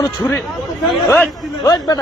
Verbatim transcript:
ছুরি